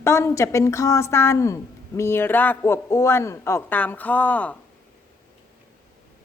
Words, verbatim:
ต้นจะเป็นข้อสั้นมีรากอวบอ้วนออกตามข้อ